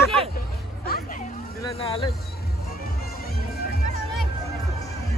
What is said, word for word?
Sila na alas.